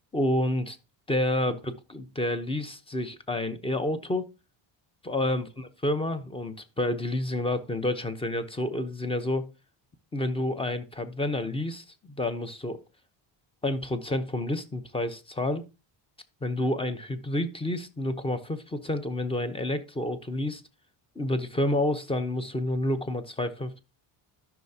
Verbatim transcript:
und der, be- der least sich ein E-Auto ähm, von der Firma, und bei die Leasingraten in Deutschland sind ja so, sind ja so, wenn du einen Verbrenner liest, dann musst du ein Prozent vom Listenpreis zahlen. Wenn du ein Hybrid liest, null Komma fünf Prozent, und wenn du ein Elektroauto liest, über die Firma aus, dann musst du nur null Komma fünfundzwanzig.